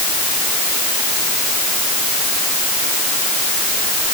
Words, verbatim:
(no speech)